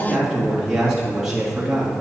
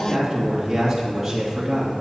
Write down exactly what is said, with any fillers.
Afterward he asked her what she had forgotten.